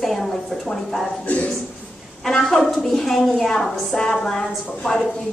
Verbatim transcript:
family for twenty-five years, and I hope to be hanging out on the sidelines for quite a few